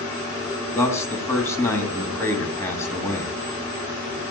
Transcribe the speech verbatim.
Thus the first knight in the crater passed away.